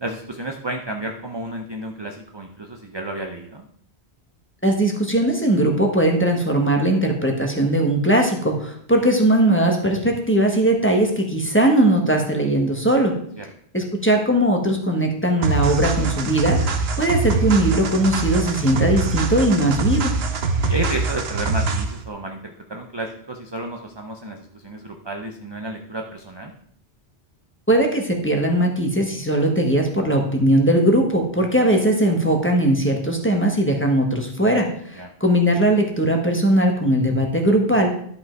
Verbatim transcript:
¿Las discusiones pueden cambiar cómo uno entiende un clásico, incluso si ya lo había leído? Las discusiones en grupo pueden transformar la interpretación de un clásico, porque suman nuevas perspectivas y detalles que quizá no notaste leyendo solo. Cierto. Escuchar cómo otros conectan la obra con su vida puede hacer que un libro conocido se sienta distinto y más vivo. ¿Y hay riesgo de perder matices o malinterpretar un clásico si solo nos basamos en las discusiones grupales y no en la lectura personal? Puede que se pierdan matices si solo te guías por la opinión del grupo, porque a veces se enfocan en ciertos temas y dejan otros fuera. Ya. Combinar la lectura personal con el debate grupal